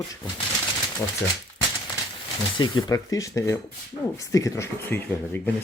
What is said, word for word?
Оце. Настільки практичне. Ну, стики трошки псують вигляд. Якби не